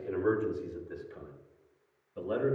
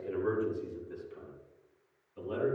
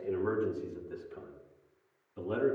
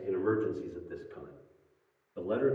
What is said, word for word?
in emergencies of this kind. The letter